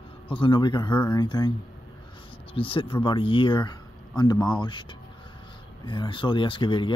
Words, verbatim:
Luckily nobody got hurt or anything. It's been sitting for about a year, undemolished. And I saw the excavator